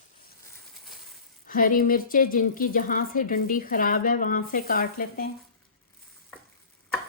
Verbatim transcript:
हरी मिर्चें जिनकी जहाँ से डंडी खराब है वहाँ से काट लेते हैं।